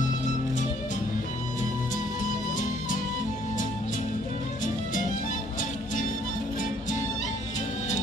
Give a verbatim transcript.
(no speech)